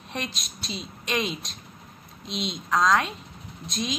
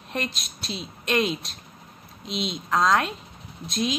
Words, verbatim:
H T eight, E I G